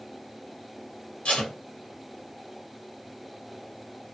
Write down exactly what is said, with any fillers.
(no speech)